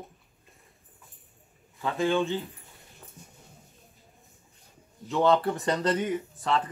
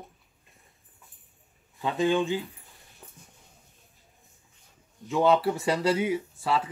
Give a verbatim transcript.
खाते जाओ जी, जो आपके पसंद है जी। साथ